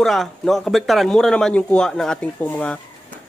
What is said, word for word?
Mura, no, kabektaran, mura naman yung kuha ng ating pong mga